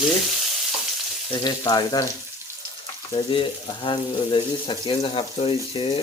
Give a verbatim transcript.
ꯁꯤꯁꯦ ꯇꯥꯒꯦ ꯇꯥꯔꯦ ꯑꯗꯩꯗꯤ ꯑꯍꯥꯟꯕꯗꯗꯤ ꯁꯦꯀꯦꯟꯗ ꯍꯥꯞꯇꯣꯔꯤꯁꯦ